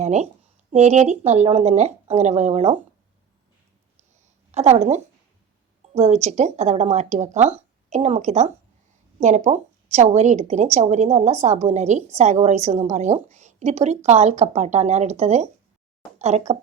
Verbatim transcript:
ഞാൻ നേരിയരി നല്ലോണം തന്നെ അങ്ങനെ വേവണം. അതവിടുന്ന് വേവിച്ചിട്ട് അതവിടെ മാറ്റി വെക്കാം. ഇനി നമുക്കിതാ ഞാനിപ്പോൾ ചവ്വരി എടുത്തിന്. ചവ്വരി എന്ന് പറഞ്ഞാൽ സാബൂനരി, സാഗോ റൈസ് എന്നും പറയും. ഇതിപ്പോൾ ഒരു കാൽ കപ്പാട്ടാണ് ഞാൻ എടുത്തത്. അര കപ്പ്